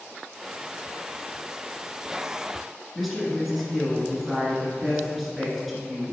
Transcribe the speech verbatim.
Mister and Missus Fields desire the best respects to you.